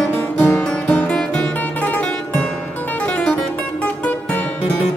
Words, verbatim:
(no speech)